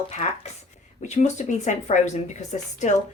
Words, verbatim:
packs, which must have been sent frozen because they're still